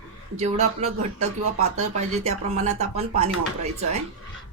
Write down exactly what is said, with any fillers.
जेवढं आपलं घट्ट किंवा पातळ पाहिजे त्या प्रमाणात आपण पाणी वापरायचं आहे.